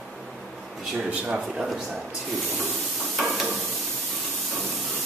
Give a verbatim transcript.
Be sure to shut off the other side too.